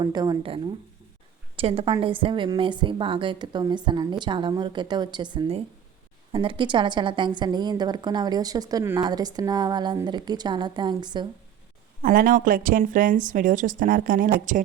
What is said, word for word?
ఉంటూ ఉంటాను. చింతపండు వేసి విమ్మేసి బాగా అయితే తోమేస్తానండి. చాలా మురికి అయితే వచ్చేసింది. అందరికీ చాలా చాలా థ్యాంక్స్ అండి. ఇంతవరకు నా వీడియోస్ చూస్తూ నన్ను ఆదరిస్తున్న వాళ్ళందరికీ చాలా థ్యాంక్స్. అలానే ఒక లైక్ చేయండి ఫ్రెండ్స్. వీడియో చూస్తున్నారు కానీ లైక్ చేయండి.